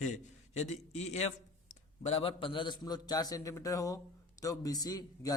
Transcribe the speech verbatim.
है। यदि E F बराबर पंद्रह दशमलव चार सेंटीमीटर हो तो बी सी